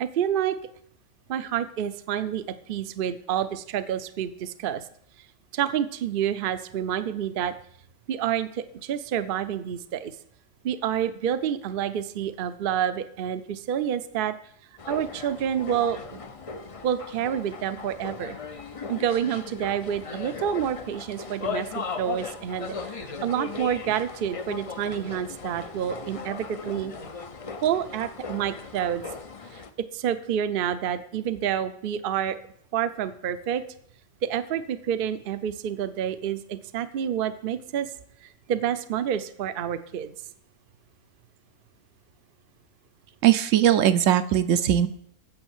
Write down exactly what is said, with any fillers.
I feel like my heart is finally at peace with all the struggles we've discussed. Talking to you has reminded me that we aren't just surviving these days, we are building a legacy of love and resilience that our children will, will carry with them forever. I'm going home today with a little more patience for the messy floors and a lot more gratitude for the tiny hands that will inevitably pull at my clothes. It's so clear now that even though we are far from perfect, the effort we put in every single day is exactly what makes us the best mothers for our kids. I feel exactly the same